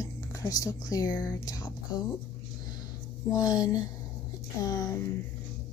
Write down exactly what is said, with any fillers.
crystal clear top coat one. Um,